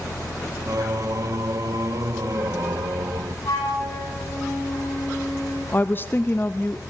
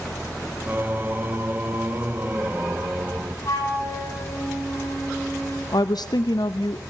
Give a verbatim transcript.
I was thinking of you